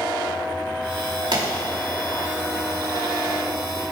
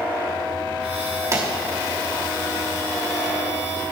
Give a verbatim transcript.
(no speech)